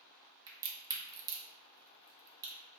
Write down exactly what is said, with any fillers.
(no speech)